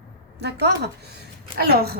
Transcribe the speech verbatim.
D'accord? Alors,